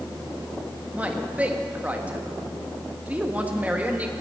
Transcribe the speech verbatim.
My faith, cried Temple. Do you want to marry a Negro?